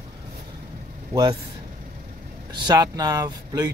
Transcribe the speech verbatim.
with sat nav, Bluetooth.